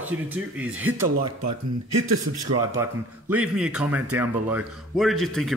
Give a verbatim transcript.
What you to do is hit the like button, hit the subscribe button, leave me a comment down below. What did you think of